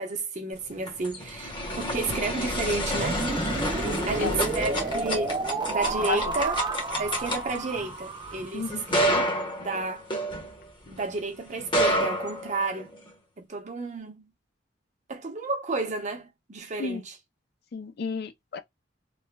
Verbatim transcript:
faz assim, assim, assim. Porque escreve diferente, né? A gente escreve da direita, da esquerda pra direita. Eles escrevem da, da direita pra esquerda, é o contrário. É todo um... É tudo uma coisa, né? Diferente. Sim, Sim. e